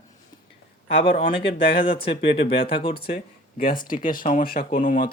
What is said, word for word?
আবার অনেকের দেখা যাচ্ছে পেটে ব্যথা করছে, গ্যাস্ট্রিকের সমস্যা কোনো মতে